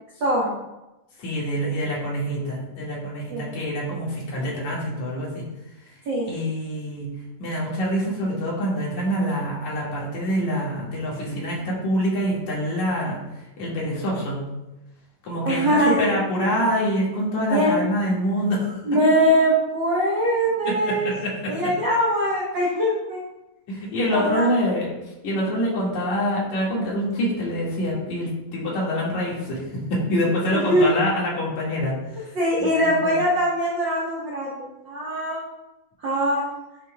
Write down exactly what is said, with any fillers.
Zorro. Sí, de, la- y de la conejita, de la conejita Sí, que era como fiscal de tránsito o algo así. sí, Y me da mucha risa, sobre todo cuando entran a la, a la parte de la, de la oficina esta pública y está la, el perezoso. Como que entra súper Ay, apurada y es con toda la bien, calma del mundo. ¿me puedes? Y allá, Y el otro Otra. le, y el otro le contaba, te voy a contar un chiste, le decía, y el tipo tardaba en reírse. Y después se lo contó a la, a la compañera. Sí, y después yo también llorando un rato. Ah, ah.